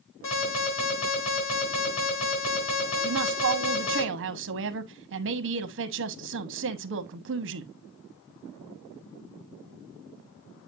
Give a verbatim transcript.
We must follow the trail, howsoever, and maybe it'll fetch us to some sensible conclusion.